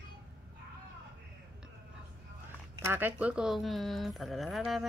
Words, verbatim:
Và cái cuối cùng